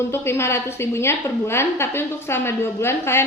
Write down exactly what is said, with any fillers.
Untuk lima ratus ribunya per bulan, tapi untuk selama dua bulan kalian